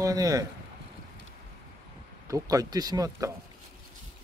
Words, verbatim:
はね、どっか行ってしまった。